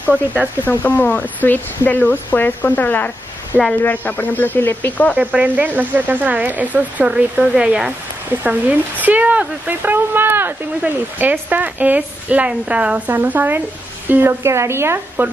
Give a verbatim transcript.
cositas que son como switch de luz, puedes controlar la alberca. Por ejemplo, si le pico, se prenden, no sé si alcanzan a ver, esos chorritos de allá. Están bien chidos, estoy traumada, estoy muy feliz. Esta es la entrada, o sea, no saben lo que daría por